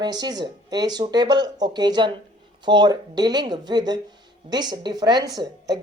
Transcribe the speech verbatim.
is a suitable occasion for dealing with this difference